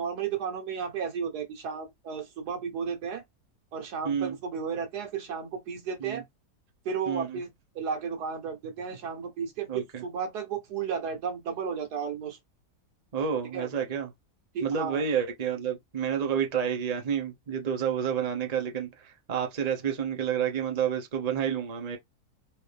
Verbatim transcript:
Normally दुकानों में यहाँ पे ऐसे ही होता है कि शाम सुबह भिगो देते हैं और शाम तक उसको भिगोए रहते हैं, फिर शाम को पीस देते हैं, फिर वो वापस लाके दुकान पे रख देते हैं, शाम को पीस के फिर सुबह तक वो फूल जाता है, एकदम डबल हो जाता है ऑलमोस्ट। ओह ऐसा है क्या? मतलब वही है कि मतलब मैंने तो कभी ट्राई किया नहीं ये डोसा वोसा बनाने का, लेकिन आपसे रेसिपी सुन के लग रहा है कि मतलब इसको बना ही लूंगा मैं।